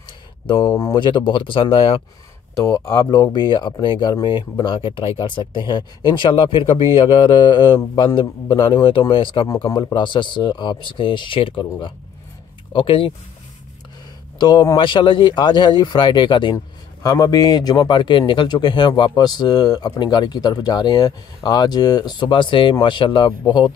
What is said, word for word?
तो मुझे तो बहुत पसंद आया। तो आप लोग भी अपने घर में बना के ट्राई कर सकते हैं। इंशाल्लाह फिर कभी अगर बंद बनाने हुए तो मैं इसका मुकम्मल प्रोसेस आपसे शेयर करूँगा। ओके जी। तो माशाल्लाह जी आज है जी फ्राइडे का दिन। हम अभी जुमा पढ़ के निकल चुके हैं, वापस अपनी गाड़ी की तरफ जा रहे हैं। आज सुबह से माशाल्लाह बहुत